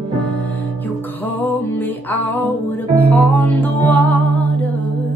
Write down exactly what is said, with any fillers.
You call me out upon the water.